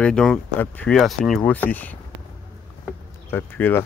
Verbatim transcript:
Et donc appuyer à ce niveau-ci. Appuyer là.